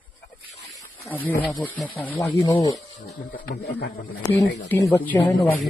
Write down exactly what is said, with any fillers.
अभी यहाँ बहुत मौका वागिन हो तीन तीन बच्चे हैं ना वागिन